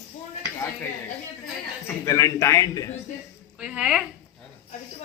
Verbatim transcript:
Valentine day कोई है?